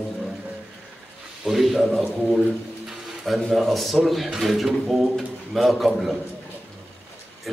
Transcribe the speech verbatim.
أريد أن أقول أن الصلح يجب ما قبله.